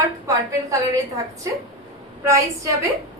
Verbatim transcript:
purple কালারে থাকছে, price যাবে